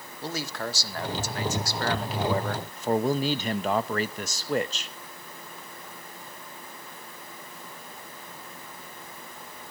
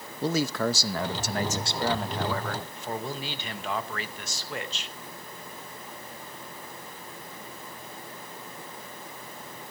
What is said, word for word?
We'll leave Carson out of tonight's experiment, however, for we'll need him to operate this switch.